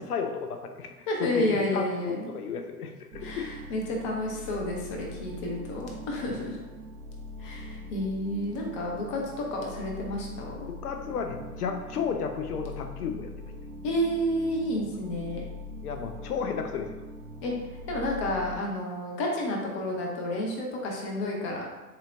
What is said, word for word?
作用とかばっかり。いやいやいやいや。とか言うやつで。めっちゃ楽しそうです、それ聞いてると。えー、なんか部活とかはされてました？部活はね、弱超弱小の卓球部やってました。えー、いいですね。いやもう超下手くそですよ。え、でもなんかあのガチなところだと練習とかしんどいから